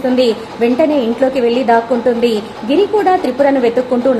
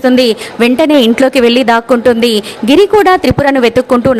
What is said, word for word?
వెంటనే ఇంట్లోకి వెళ్ళి దాక్కుంటుంది. గిరి కూడా త్రిపురను వెతుక్కుంటూ